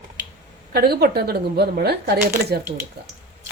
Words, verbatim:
കടുക് പൊട്ടാൻ തുടങ്ങുമ്പോൾ നമ്മൾ കറിവേപ്പില ചേർത്ത് കൊടുക്കുക.